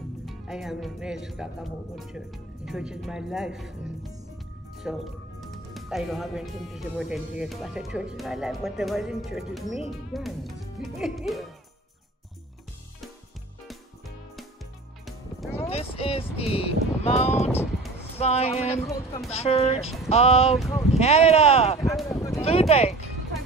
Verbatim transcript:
I am a Neil Sakamoto Church. Church is my life. Yes. So I don't have anything to say about anything else. But the church is my life. Whatever is in church is me. Right. This is the Mount Zion Church of Canada Food Bank.